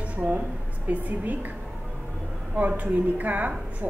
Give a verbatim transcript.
from specific or to indica for